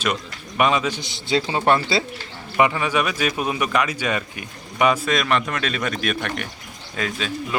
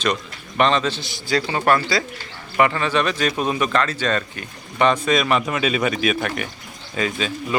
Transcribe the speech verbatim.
বাংলাদেশের যে কোনো প্রান্তে পাঠানো যাবে, যে পর্যন্ত গাড়ি যায় আর কি, বাসের মাধ্যমে ডেলিভারি দিয়ে থাকে। এই যে